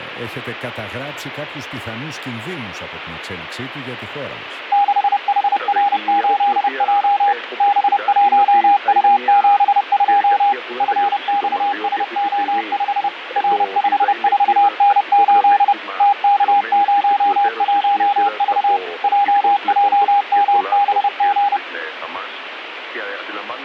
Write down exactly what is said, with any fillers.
έχετε καταγράψει κάποιους πιθανούς κινδύνους από την εξέλιξή του για τη χώρα μας. Η άποψη την οποία έχω προσωπικά είναι ότι θα είναι μια διαδικασία που δεν θα τελειώσει σύντομα, διότι αυτή τη στιγμή το Ισραήλ έχει ένα τακτικό πλεονέκτημα δεδομένη τη εξουδετερώση μια σειρά από ηγετικών στελεχών τόσο τη Χεσμπολάχ όσο και την Χαμάς. Και αντιλαμβάνομαι